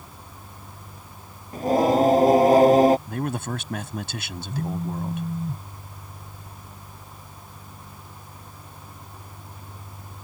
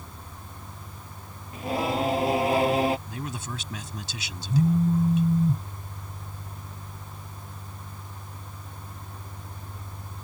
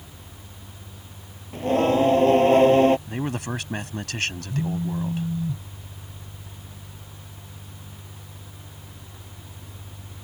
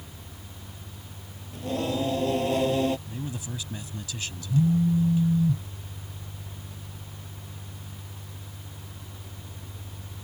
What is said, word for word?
They were the first mathematicians of the Old World.